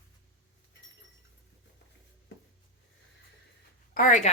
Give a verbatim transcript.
All right, guys.